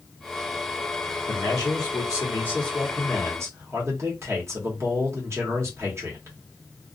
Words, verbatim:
The measures which Synesius recommends are the dictates of a bold and generous patriot.